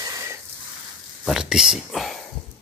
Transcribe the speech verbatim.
partisi.